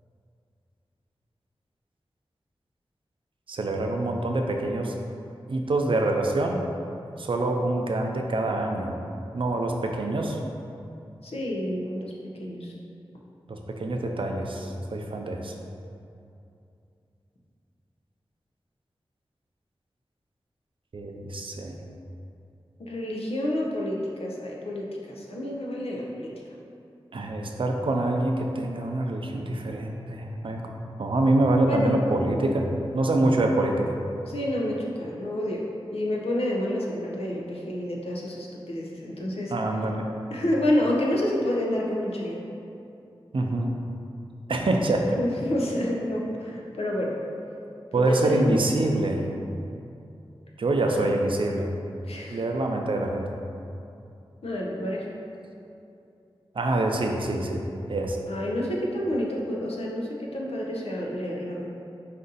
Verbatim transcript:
Celebrar un montón de pequeños hitos de relación, solo un grande cada año. No, los pequeños, los pequeños detalles. Soy fan de eso. ¿Qué dice? Eh, Estar con alguien que tenga una religión diferente. Ay, co- No, a mí me vale también la política. No sé mucho de política. Ándale. bueno, aunque no sé si podría andar con un chairo. O sea, no. Pero bueno, Poder ya ser tenemos. invisible. Yo ya soy invisible. Leer la mente de la gente. Ah, sí, sí, sí. Es. Ay, no sé qué tan bonito, pu- o sea, no sé qué tan padre sea leerla.